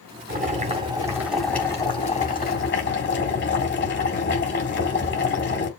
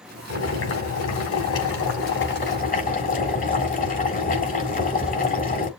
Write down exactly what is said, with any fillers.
(no speech)